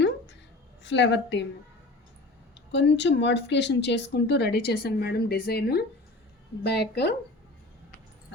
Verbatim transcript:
Flower theme కొంచెం modification చేసుకుంటూ ready చేశాను మేడం డిజైన్. బ్యాక్